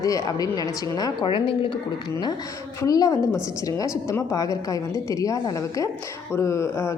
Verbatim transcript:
இது அப்படின்னு நினச்சிங்கன்னா குழந்தைங்களுக்கு கொடுக்குறீங்கன்னா ஃபுல்லாக வந்து மசிச்சிருங்க. சுத்தமாக பாகற்காய் வந்து தெரியாத அளவுக்கு ஒரு